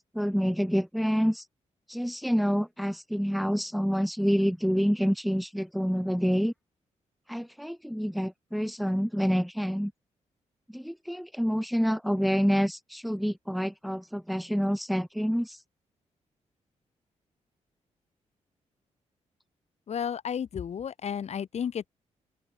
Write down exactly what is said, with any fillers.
could make a difference. Just, you know, asking how someone's really doing can change the tone of a day. I try to be that person when I can. Do you think emotional awareness should be part of professional settings? Well, I do, and I think it